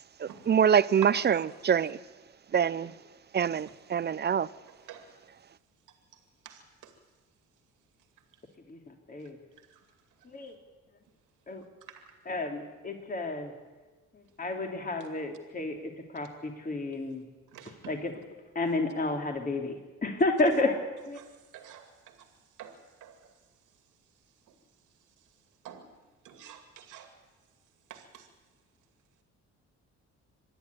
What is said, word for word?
more like mushroom journey than M and M and L. T V's not there. Me. Oh, um, it's a. I would have it say it's a cross between, like if M and L had a baby.